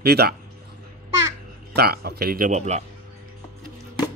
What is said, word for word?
Lida? Tak. Tak. Okey, Lida buat pula.